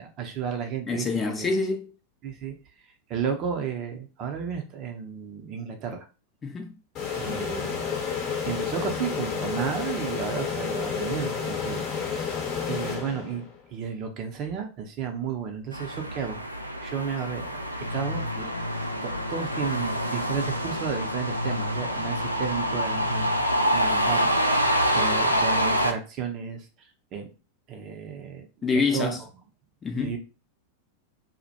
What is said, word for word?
ayudar a la gente, ¿viste? Enseñar, sí, Porque, sí, sí. sí, sí. El loco eh, ahora vive en, esta- en Inglaterra. Ujú. Y empezó así, con, con nada, y ahora se ha vendido. Entonces, eh, bueno, y, y en lo que enseña, enseña muy bueno. Entonces, ¿yo qué hago? Yo me agarré de cada uno, y to- todos tienen diferentes cursos de diferentes temas, de análisis técnico, de análisis fundamental, eh, de analizar acciones, eh, eh, Divisas. método, Ujú. y